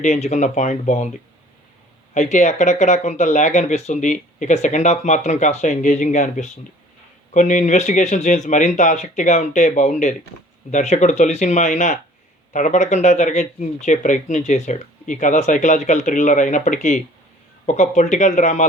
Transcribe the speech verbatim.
ఎంచుకున్న పాయింట్ బాగుంది. అయితే అక్కడక్కడ కొంత ల్యాగ్ అనిపిస్తుంది. ఇక సెకండ్ హాఫ్ మాత్రం కాస్త ఎంగేజింగ్గా అనిపిస్తుంది. కొన్ని ఇన్వెస్టిగేషన్ సీన్స్ మరింత ఆసక్తిగా ఉంటే బాగుండేది. దర్శకుడు తొలి సినిమా అయినా తడబడకుండా తెరకెక్కించే ప్రయత్నం చేశాడు. ఈ కథ సైకలాజికల్ థ్రిల్లర్ అయినప్పటికీ ఒక పొలిటికల్ డ్రామా